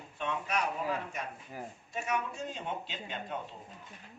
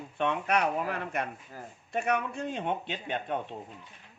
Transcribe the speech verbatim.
สองเก้าว่ามาน้ำกันแต่เก้ามันคือมีหกเจ็ดแปดเก้าตัว